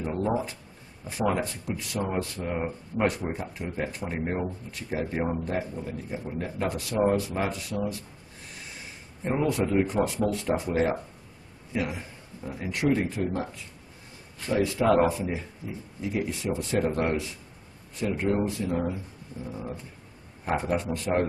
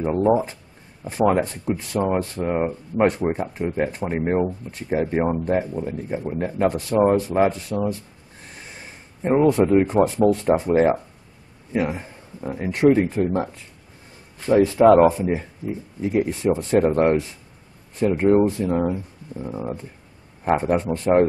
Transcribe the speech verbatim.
a lot. I find that's a good size for most work up to about twenty mil. Once you go beyond that, well then you go to another size, larger size. And it'll also do quite small stuff without, you know, uh, intruding too much. So you start off and you, you, you get yourself a set of those set of drills, you know, uh, half a dozen or so.